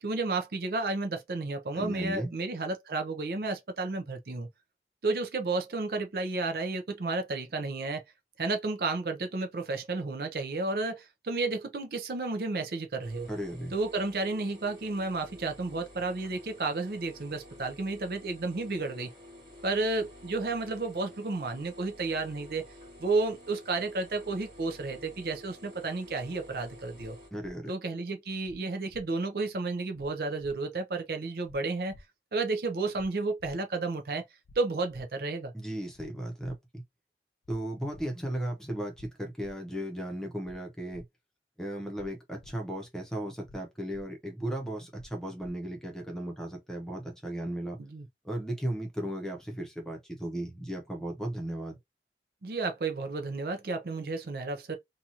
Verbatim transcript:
कि मुझे माफ़ कीजिएगा आज मैं दफ़्तर नहीं आ पाऊँगा, हाँ जी, हाँ मेरा जी। मेरी हालत ख़राब हो गई है, मैं अस्पताल में भर्ती हूँ। तो जो उसके बॉस थे उनका रिप्लाई ये आ रहा है, ये कोई तुम्हारा तरीका नहीं है, है ना? तुम काम करते हो, तुम्हें प्रोफ़ेशनल होना चाहिए और तुम ये देखो तुम किस समय मुझे मैसेज कर रहे हो। अरे, अरे! तो वो कर्मचारी ने ही कहा कि मैं माफ़ी चाहता हूँ बहुत, पर आप ये देखिए कागज़ भी देख सकते हैं अस्पताल की, मेरी तबीयत एकदम ही बिगड़ गई। पर जो है मतलब वो बॉस बिल्कुल मानने को ही तैयार नहीं थे। वो उस कार्यकर्ता को ही कोस रहे थे कि जैसे उसने पता नहीं क्या ही अपराध कर दिया हो। अरे, अरे! तो कह लीजिए कि ये है देखिए दोनों को ही समझने की बहुत ज़्यादा ज़रूरत है, पर कह लीजिए जो बड़े हैं, अगर देखिए वो समझे, वो पहला कदम उठाएँ, तो बहुत बेहतर रहेगा। जी, सही बात है आपकी। तो बहुत ही अच्छा लगा आपसे बातचीत करके आज जानने को मिला कि अ, मतलब एक अच्छा बॉस कैसा हो सकता है आपके लिए और एक बुरा बॉस अच्छा बॉस बनने के लिए क्या-क्या कदम उठा सकता है। बहुत अच्छा ज्ञान मिला जी। और देखिए उम्मीद करूँगा कि आपसे फिर से बातचीत होगी। जी, आपका बहुत-बहुत धन्यवाद। जी, आपका भी बहुत-बहुत धन्यवाद कि आपने मुझे सुनहरा अवसर